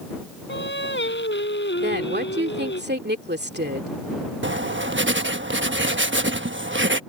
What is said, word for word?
Then what do you think Saint Nicholas did?